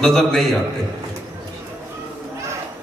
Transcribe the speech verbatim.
नजर नहीं आते।